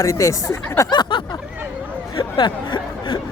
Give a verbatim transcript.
Marites.